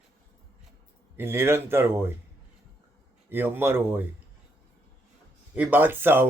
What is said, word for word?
એ નિરંતર હોય, એ અમર હોય, એ બાદશાહ